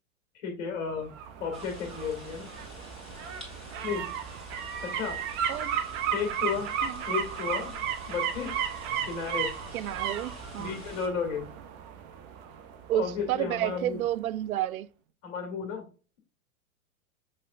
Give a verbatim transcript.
ठीक है, ऑब्जेक्ट एक हो गया। नहीं, अच्छा एक हुआ, एक हुआ, बच्चे किनारे किनारे बीच में दो लोग हैं। उस पर Obviously हमारा बैठे मुंह, दो बंजारे। हमारा मुंह ना,